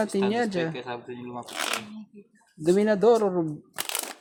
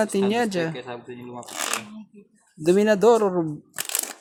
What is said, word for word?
natin yan dyan. Dominador or